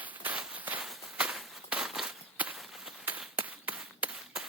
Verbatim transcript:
(no speech)